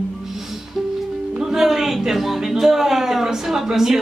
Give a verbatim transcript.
Ну налейте, мамі, ну налейте, просила, просила.